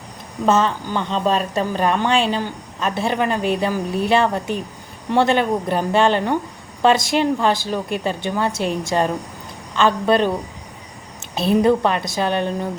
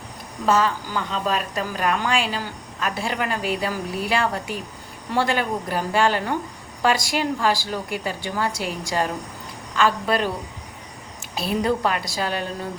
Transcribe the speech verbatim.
భా మహాభారతం, రామాయణం, అథర్వణ వేదం, లీలావతి మొదలగు గ్రంథాలను పర్షియన్ భాషలోకి తర్జుమా చేయించారు. అక్బరు హిందూ పాఠశాలలను